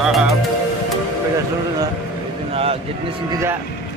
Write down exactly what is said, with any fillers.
फैगासिनो दोङो जोंहा गेटनि सिंखिजा